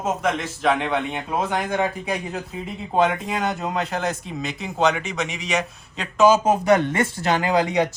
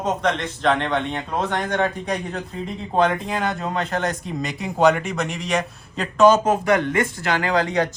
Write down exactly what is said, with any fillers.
Of the list जाने वाली हैं। क्लोज आए जरा, ठीक है। ये जो थ्री डी की क्वालिटी है ना, जो माशाल्लाह इसकी मेकिंग क्वालिटी बनी हुई है, ये टॉप ऑफ द लिस्ट जाने वाली है।